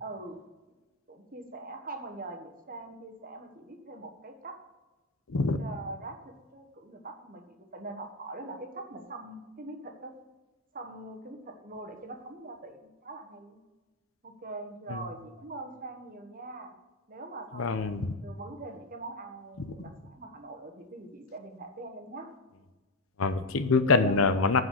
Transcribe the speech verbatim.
Ừ, cũng chia sẻ không bao giờ Nhật Sang chia sẻ mà chị biết thêm một cái cách uh, đó cũng được bắt mà chị phải nên học hỏi, đó là cái cách mà xông cái miếng thịt đó, xông cái miếng thịt vô để cho nó thấm gia vị, khá là hay. Ok, Ừ. rồi chị cảm ơn Sang nhiều nha. Nếu mà sau này Vâng. tư vấn thêm những cái món ăn đặc sản ở Hà Nội nữa thì cái gì chị sẽ liên hệ với em nhé. Vâng, chị cứ cần uh, món ăn